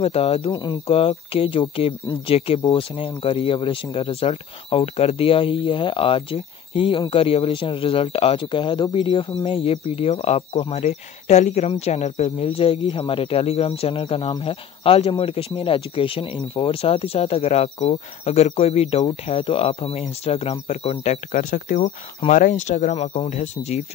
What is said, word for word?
बता दूं उनका कि जो कि जेके बोस ने उनका रीएवैल्यूएशन का रिज़ल्ट आउट कर दिया ही है। आज ही उनका रीएवैल्यूएशन रिज़ल्ट आ चुका है दो पीडीएफ में। ये पीडीएफ आपको हमारे टेलीग्राम चैनल पर मिल जाएगी। हमारे टेलीग्राम चैनल का नाम है all Jammu and Kashmir education info. और साथ ही साथ अगर आपको अगर कोई भी डाउट है तो आप हमें इंस्टाग्राम पर कॉन्टैक्ट कर सकते हो। हमारा इंस्टाग्राम अकाउंट है संजीव